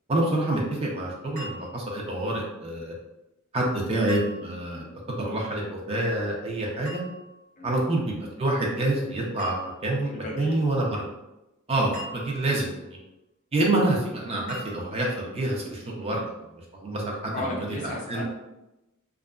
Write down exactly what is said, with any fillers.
وأنا بصراحة متّفق مع الشغل إن لو حصل أي طوارئ آآ، حد تعب آآ، لا قدّر الله حالة وفاة، أي حاجة، على طول بيبقى في واحد جاهز بيطلع مكان بديل. مكاني وأنا بارجع. آه، في بديل لازم يعني، يا إمّا أنا هاسيب أنا عن نفسي لو هيحصل إيه هاسيب الشغل وارجع، يعني مش معقول مثلًا حد من آه، أنت ولادي بتسعى تعبان. تساعده.